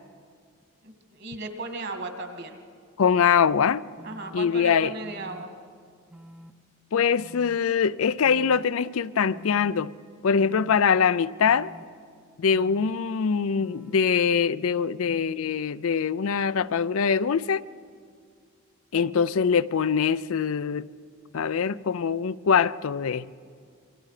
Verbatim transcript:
Y le pone agua también. Con agua. Ajá, ¿cuánto y de ahí, le pone de agua? Pues eh, es que ahí lo tenés que ir tanteando. Por ejemplo, para la mitad de un de, de, de, de una rapadura de dulce, entonces le pones, eh, a ver, como un cuarto de,